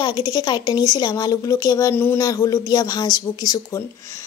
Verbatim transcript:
আগে থেকে কাটতে নিয়েছিলাম। আলুগুলোকে এবার নুন আর হলুদ দিয়ে ভাজবো কিছুক্ষণ।